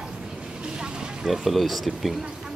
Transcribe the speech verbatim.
That fellow is sleeping.